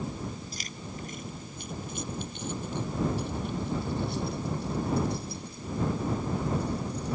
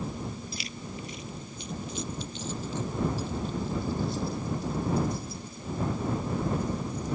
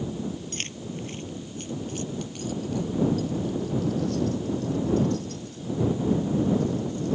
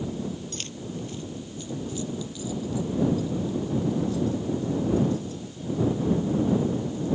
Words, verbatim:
(no speech)